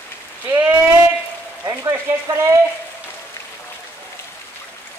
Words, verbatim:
Stage, hand को stretch करें।